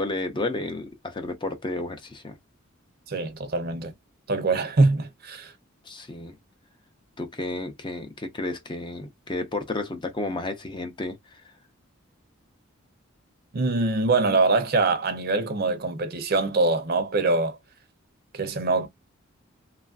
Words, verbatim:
duele, duele el hacer deporte o ejercicio. Sí, totalmente. Tal cual. Sí. ¿Tú qué, qué, qué crees que qué deporte resulta como más exigente? Mm, bueno, la verdad es que a, a nivel como de competición todos, ¿no? Pero que se me,